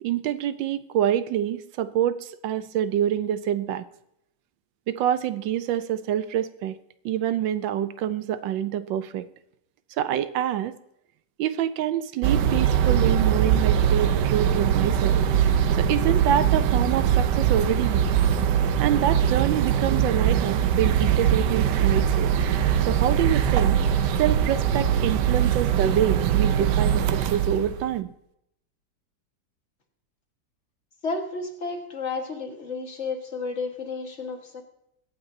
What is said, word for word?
Integrity quietly supports us uh, during the setbacks because it gives us a self respect even when the outcomes aren't the perfect. So I ask if I can sleep peacefully knowing I stayed true to myself. So isn't that a form of success already? And that journey becomes a lighter when integrity guides it. So how do you think self respect influences the way we define success over time? Self respect gradually reshapes our definition of success.